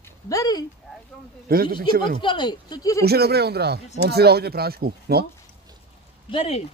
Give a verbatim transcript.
Beri. Beri tu píčevinu. Už je dobrý, Ondra. On si dal hodně prášku. No. Beri.